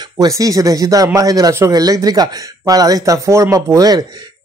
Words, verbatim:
pues sí, se necesita más generación eléctrica para de esta forma poder